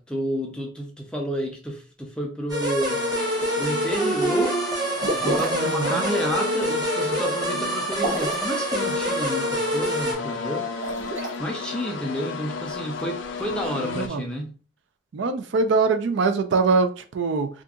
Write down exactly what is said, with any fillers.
Tu, tu, tu, tu falou aí que tu, tu foi pro, pro interior, lá foi uma carreata e tu tava aproveitando pra correr. Por mais que não tinha muita coisa no interior, mas tinha, entendeu? Então, tipo assim, foi, foi da hora pra ti, né? Mano, foi da hora demais. Eu tava, tipo,